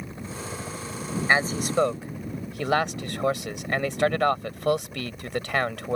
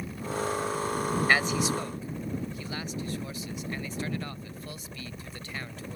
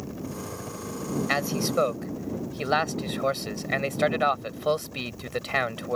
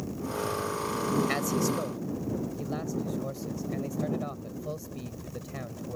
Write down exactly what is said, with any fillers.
As he spoke, he lashed his horses, and they started off at full speed through the town toward